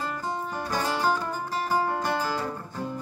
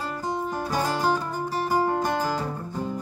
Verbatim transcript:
(no speech)